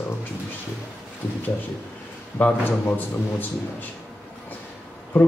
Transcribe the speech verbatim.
Oczywiście w tym czasie bardzo mocno umocniła się.